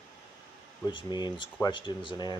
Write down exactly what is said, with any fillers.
which means questions and answers.